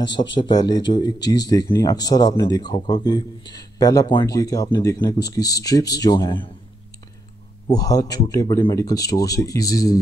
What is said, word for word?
सबसे पहले जो एक चीज़ देखनी है, अक्सर आपने देखा होगा कि पहला पॉइंट ये कि आपने देखना है कि उसकी स्ट्रिप्स जो हैं वो हर छोटे बड़े मेडिकल स्टोर से ईजी